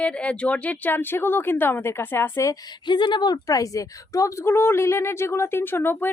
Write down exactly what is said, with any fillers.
Georgette চান সেগুলো কিন্তু আমাদের কাছে আছে রিজনেবল প্রাইসে। টপসগুলো লিলেনের যেগুলো তিনশো নব্বই